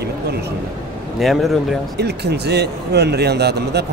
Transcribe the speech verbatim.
Öňüşünde. Nämeler öndürýäňiz? Ilkinji öndürýän zadymyz da